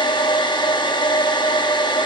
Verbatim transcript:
(no speech)